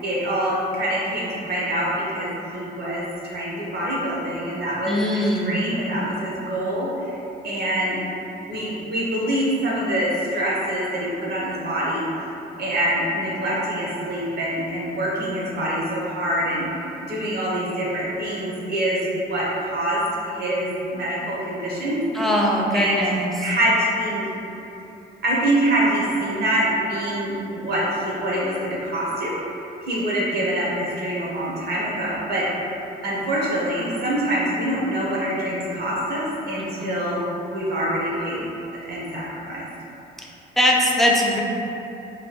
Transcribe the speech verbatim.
it all kinda came to head now because he was trying to do bodybuilding, and that was his Mm. dream, and that was his goal, and we we believe some of the stresses that he put on his body and neglecting his sleep and and working his body so hard and doing all these different things is what caused his medical condition, Oh, and goodness. had he I think had he seen that being what he what it was gonna cost him, he would have given up his dream a long time ago, but unfortunately, sometimes we don't know what our dreams cost us until we've already paid and sacrificed. That's that's